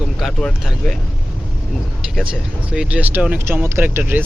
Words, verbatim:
Cutwork থাকবে, ঠিক আছে। তো এই ড্রেসটা অনেক চমৎকার একটা ড্রেস।